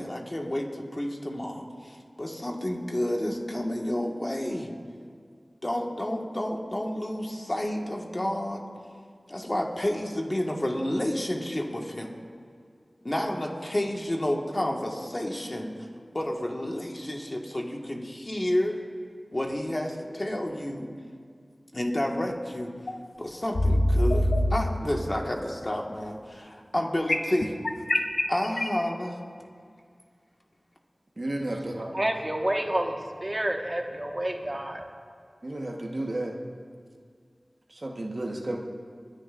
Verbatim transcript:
I can't wait to preach tomorrow. But something good is coming your way. Don't, don't, don't, don't lose sight of God. That's why it pays to be in a relationship with him. Not an occasional conversation, but a relationship so you can hear what he has to tell you and direct you. But something good. I, listen, I got to stop, man. I'm Billy T. Ah, you didn't have to. Have your way, Holy Spirit. Have your way, God. You don't have to do that. Something good is coming.